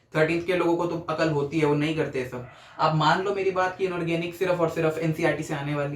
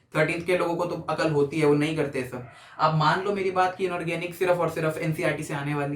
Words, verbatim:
Thirteenth के लोगों को तो अकल होती है, वो नहीं करते सब। आप मान लो मेरी बात कि इनऑर्गेनिक सिर्फ और सिर्फ एनसीईआरटी से आने वाली